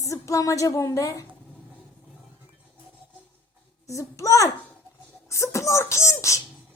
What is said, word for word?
Zıplamaca bombe. Zıplar. Zıplar King.